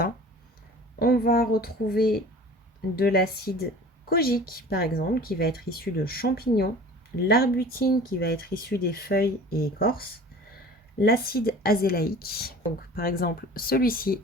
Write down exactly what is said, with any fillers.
On va retrouver de l'acide kojique, par exemple, qui va être issu de champignons, l'arbutine qui va être issu des feuilles et écorces, l'acide azélaïque, donc par exemple celui-ci,